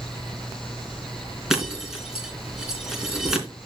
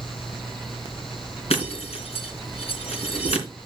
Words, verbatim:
(no speech)